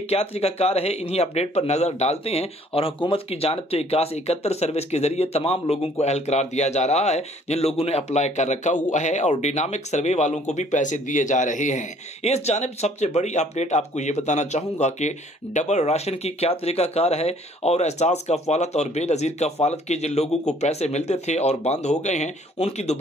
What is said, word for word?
क्या तरीकाकार है, इन्हीं अपडेट पर नजर डालते हैं। और हुकूमत की जानिब से इक्यासी इकहत्तर सर्विस के जरिए तमाम लोगों को अहल करार दिया जा रहा है जिन लोगों ने अप्लाई कर रखा हुआ है, और डायनामिक सर्वे वालों को भी पैसे दिए जा रहे हैं। इस जानिब सबसे बड़ी अपडेट आपको ये बताना चाहूंगा कि डबल राशन की क्या तरीकाकार है, और एहसास कफालत और बेनजीर कफालत के जिन लोगों को पैसे मिलते थे और बंद हो गए हैं उनकी